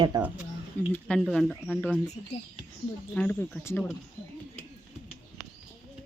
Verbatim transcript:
കേട്ടോ. കണ്ടു കണ്ടു കണ്ടു കണ്ടു അങ്ങോട്ട് പോയി അച്ഛൻ്റെ കൂടെ.